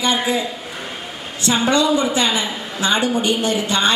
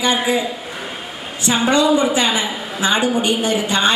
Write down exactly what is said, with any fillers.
ക്കാർക്ക് ശമ്പളവും കൊടുത്താണ് നാട് മുടിയുന്ന ഒരു